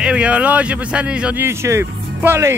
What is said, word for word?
Here we go, a larger percentage on YouTube. Butley.